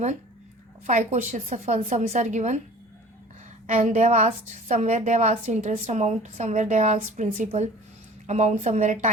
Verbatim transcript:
given five questions of sums are given, and they have asked somewhere they have asked interest amount, somewhere they have asked principal amount, somewhere time.